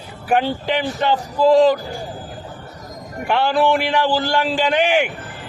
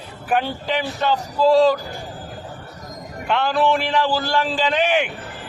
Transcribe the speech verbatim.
contempt of court ಕಾನೂನಿನ ಉಲ್ಲಂಘನೆ